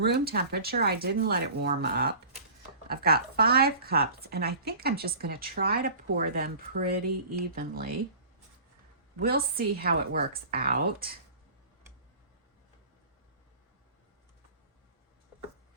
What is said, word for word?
room temperature. I didn't let it warm up. I've got five cups, and I think I'm just going to try to pour them pretty evenly. We'll see how it works out.